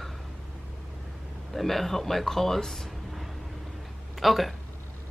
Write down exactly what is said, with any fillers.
That might help my cause. Okay.